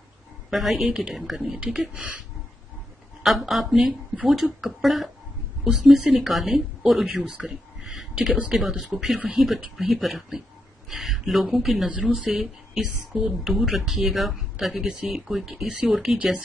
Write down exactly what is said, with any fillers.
पढ़ाई एक ही टाइम करनी है, ठीक है। अब आपने वो जो कपड़ा उसमें से निकालें और यूज करें, ठीक है। उसके बाद उसको फिर वहीं पर वहीं पर रख दें। लोगों की नजरों से इसको दूर रखिएगा ताकि किसी कोई किसी और की जैसे